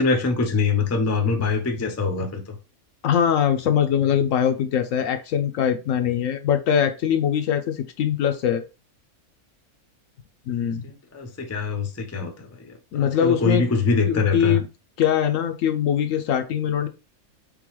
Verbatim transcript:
Action कुछ नहीं है मतलब नॉर्मल बायोपिक जैसा होगा फिर तो। हाँ, समझ लो मतलब बायोपिक जैसा है, एक्शन का इतना नहीं है, बट एक्चुअली मूवी शायद से सिक्सटीन प्लस है। हम्म, सिक्सटीन उससे क्या उससे क्या होता है भाई, अब मतलब आजकल कोई भी उसमें कुछ भी देखता रहता क्योंकि है। क्या है ना कि मूवी के स्टार्टिंग में उन्होंने